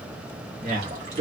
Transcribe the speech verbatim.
Nha.